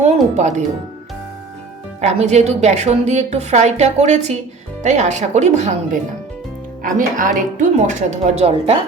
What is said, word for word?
কোন উপাদেয়। আমি যেহেতু বেসন দিয়ে একটু ফ্রাইটা করেছি তাই আশা করি ভাঙবে না। আমি আর একটু মশলা ধোয়া জলটা